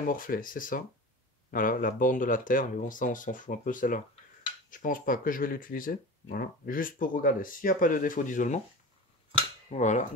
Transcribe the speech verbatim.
morflé, c'est ça. Voilà, la borne de la Terre, mais bon, ça on s'en fout un peu, celle-là. Je pense pas que je vais l'utiliser. Voilà, juste pour regarder s'il n'y a pas de défaut d'isolement. Voilà.